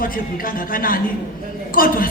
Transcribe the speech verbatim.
Wathi ukhangakanani kodwa